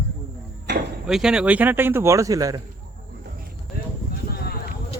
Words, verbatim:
ওইখানে ওইখানেরটা কিন্তু বড় ছিল আর